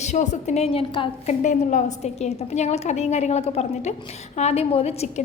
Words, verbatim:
വിശ്വാസത്തിനെ ഞാൻ കാക്കണ്ടേ എന്നുള്ള അവസ്ഥയൊക്കെ ആയിരുന്നു. അപ്പോൾ ഞങ്ങൾ കഥയും കാര്യങ്ങളൊക്കെ പറഞ്ഞിട്ട് ആദ്യം പോയത് ചിക്കൻ